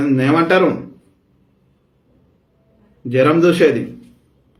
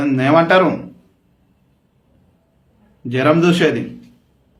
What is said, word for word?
ఏమంటారు జ్వరం చూసేది